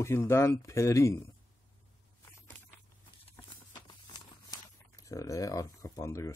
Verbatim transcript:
Hilden pelerin. Şöyle arka kapağını da göstereyim.